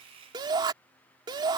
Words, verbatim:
(no speech)